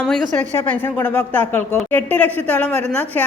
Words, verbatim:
സാമൂഹിക സുരക്ഷാ പെൻഷൻ ഗുണഭോക്താക്കൾക്കും എട്ട് ലക്ഷത്തോളം വരുന്ന